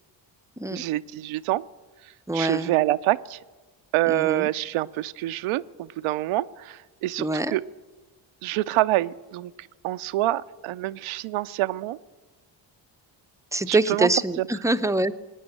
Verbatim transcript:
Mmh. J'ai dix-huit ans, je Ouais. vais à la fac, Mmh heu, mh. je fais un peu ce que je veux au bout d'un moment et surtout Ouais. que je travaille donc en soi, heu, même financièrement C'est je toi qui peux m'en t'assumes. sortir. Ouais.